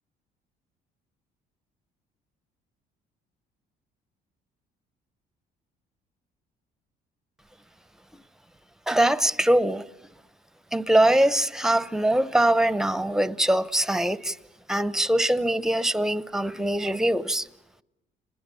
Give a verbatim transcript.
That's true. Employers have more power now with job sites and social media showing company reviews.